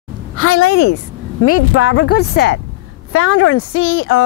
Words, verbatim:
Hi ladies, meet Barbara Goodset, founder and C E O